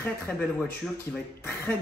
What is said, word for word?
très très belle voiture qui va être très